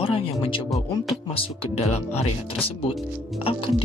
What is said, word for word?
orang yang mencoba untuk masuk ke dalam area tersebut akan